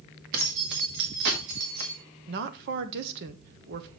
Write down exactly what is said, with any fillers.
Not far distant were